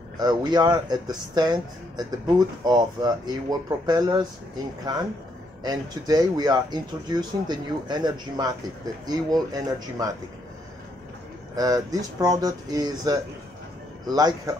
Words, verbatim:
Uh, we are at the stand, at the booth of uh, Ewell Propellers in Cannes, and today we are introducing the new Energy-Matic, the Ewell Energy-Matic. Uh, this product is uh, like